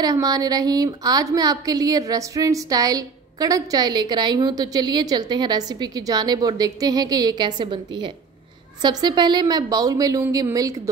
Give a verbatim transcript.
रहमानिर्रहीम। आज मैं आपके लिए रेस्टोरेंट स्टाइल कड़क चाय लेकर आई हूँ। तो चलिए चलते हैं रेसिपी की जानिब और देखते हैं कि ये कैसे बनती है। सबसे पहले मैं बाउल में लूँगी मिल्क